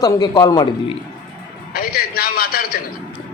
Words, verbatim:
ತಮಗೆ ಕಾಲ್ ಮಾಡಿದ್ದೀವಿ. ಆಯ್ತಾಯ್ತು, ನಾನು ಮಾತಾಡ್ತೇನೆ.